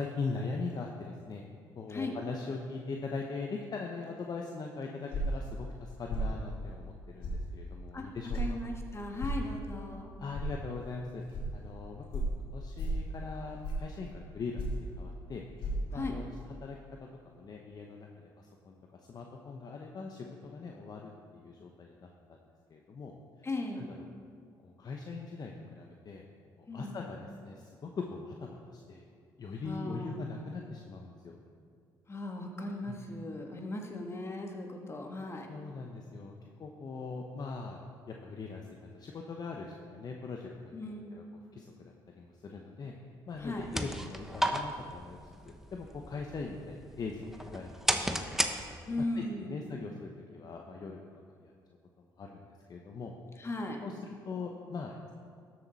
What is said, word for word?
最近悩みがあってですね、こうおはい。話を聞いていただいて、できたらね、アドバイスなんかいただけたらすごく助かるななんて思ってるんですけれども、あ、いいでわかりしょうか？ました。はい、どうぞ。あ、ありがとうございます。あの、僕、今年から会社員からフリーランスに変わって、まあ、あはい。の、働き方とかもね、家の中でパソコンとかスマートフォンがあれば仕事がね、終わるっていう状態になったんですけれども、ええ。なんだろう、こう会社員時代と比べて、こううん。朝がですね、すごくこうバタバタして、より余裕がなあくなってしまうんですよ。あ、ああ、わかります。ありますよね、そういうこと。はい。そうなんですよ。結構こう、まあ、やっぱフリーランスになると仕事がある人やね、プロジェクトによってうん。はこう不規則だったりもするので、まあね、ではい。きる人もいるかなとか思いつつ、でもこう会社員みたいに定時があるとですね、うまあ、ついついね、ん。作業するときは、まあ、夜とかまでやっちゃうこともあるんですけれども、はい。そうすると、まあ